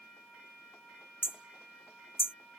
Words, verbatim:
(no speech)